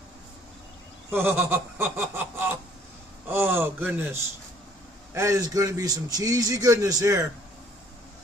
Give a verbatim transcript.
Oh, goodness. That is going to be some cheesy goodness there.